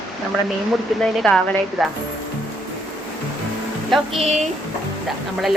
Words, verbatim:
നമ്മുടെ മീൻ മുറിക്കുന്നതിന് കാവലായിട്ട് ഇതാ ലോക്കി, നമ്മളെ